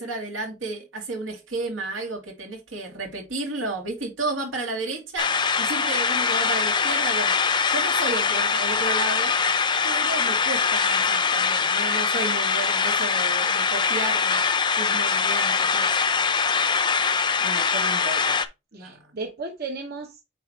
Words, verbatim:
adelante hace un esquema, algo que tenés que repetirlo, ¿viste? Y todos van para la derecha y siempre hay uno que va para la izquierda. Bueno, yo no soy el que va para el otro lado, pero me cuesta mucho también. No, no soy muy buena en eso de, de copiar tus movimientos. No, no importa. No. Después tenemos